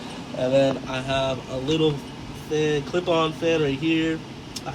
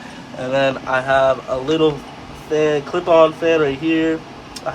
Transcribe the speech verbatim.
And then I have a little fan, clip-on fan right here.